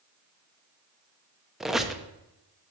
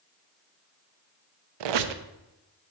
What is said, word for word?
(no speech)